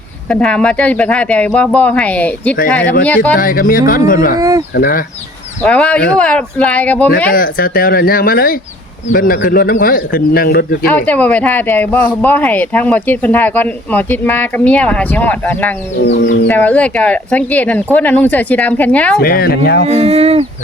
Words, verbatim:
เพิ่นถามมาเจ้าสิไปถ่ายแต่บ่บ่ให้จิตถ่ายกับเมียก่อนถ่ายกับเมียก่อนเพิ่นว่านะว่าว่าอยู่ว่าลายกับบ่แม่นแล้วก็สาวแตวน่ะย่างมาเลยเพิ่นน่ะขึ้นรถน้ำข่อยขึ้นนั่งรถอยู่กินเอาจะบ่ไปถ่ายแต่บ่บ่ให้ทางหมอจิตเพิ่นถ่ายก่อนหมอจิตมากับเมียว่าหาสิฮอดว่านั่งแต่ว่าเอื้อยก็สังเกตนั่นคนน่ะนุ่งเสื้อสีดำแขนยาวแขนยาว